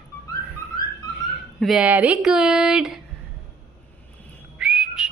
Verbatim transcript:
Very good.